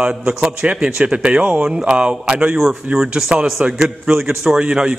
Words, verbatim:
Uh, the club championship at Bayonne. Uh, I know you were you were just telling us a good, really good story. You know, you